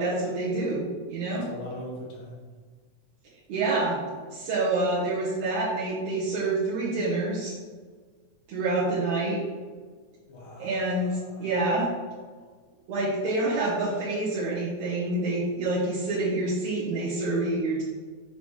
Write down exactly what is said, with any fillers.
That's what they do, you know? It's a lot of overtime. Yeah. So, uh, there was that, and they they served three dinners throughout the night. And yeah, like, they don't have buffets or anything, they like, you sit at your seat and they serve you your